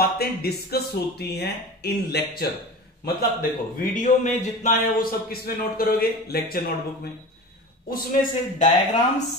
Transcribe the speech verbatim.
बातें डिस्कस होती हैं इन लेक्चर, मतलब देखो वीडियो में जितना है वो सब किसमें नोट करोगे, लेक्चर नोटबुक में। उसमें से डायग्राम्स